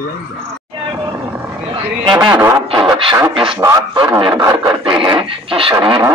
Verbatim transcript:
TB रोग के लक्षण इस बात पर निर्भर करते हैं कि शरीर में